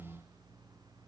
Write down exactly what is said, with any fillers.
(no speech)